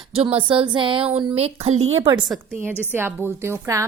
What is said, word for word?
जो मसल्स हैं उनमें खल्लियाँ पड़ सकती हैं, जिसे आप बोलते हो क्रैम्प